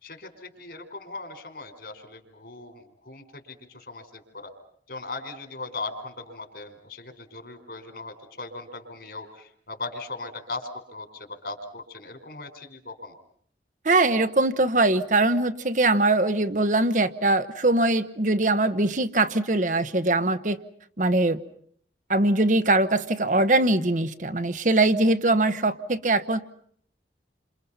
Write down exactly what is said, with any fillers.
সেক্ষেত্রে কি এরকম হয় অনেক সময় যে আসলে ঘুম, ঘুম থেকে কিছু সময় সেভ করা? যেমন আগে যদি হয়তো আট ঘন্টা ঘুমাতেন, সেক্ষেত্রে জরুরি প্রয়োজনে হয়তো ছয় ঘন্টা ঘুমিয়েও আ বাকি সময়টা কাজ করতে হচ্ছে বা কাজ করছেন। এরকম হয়েছে কি কখনো? হ্যাঁ, এরকম তো হয়ই। কারণ হচ্ছে গিয়ে আমার ওই যে বললাম যে একটা সময় যদি আমার বেশি কাছে চলে আসে যে আমাকে মানে আমি যদি কারো কাছ থেকে অর্ডার নেই জিনিসটা মানে সেলাই যেহেতু আমার শখ থেকে এখন